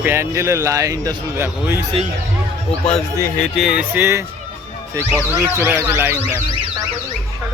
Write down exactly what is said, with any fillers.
প্যান্ডেলের লাইনটা শুধু দেখো, ওই সেই ওপাশ দিয়ে হেঁটে এসে সেই কত দূর চলে গেছে লাইন দেখো।